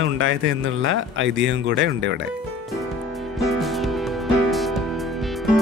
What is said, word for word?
ഉണ്ടായത് എന്നുള്ള ഐതിഹ്യം കൂടെ ഉണ്ട് ഇവിടെ.